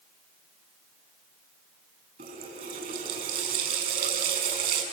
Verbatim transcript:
(no speech)